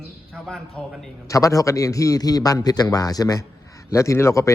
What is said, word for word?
ชาวบ้านโทรกันเองชาวบ้านโทรกันเองที่ที่บ้านเพชรจังหวาใช่ไหมแล้วทีนี้เราก็ไป